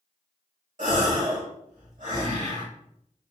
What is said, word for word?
(no speech)